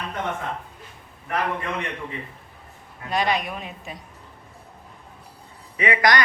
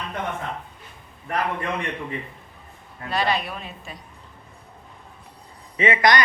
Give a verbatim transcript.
आता बसा जागो घेऊन येतो मी जरा घेऊन येते हे काय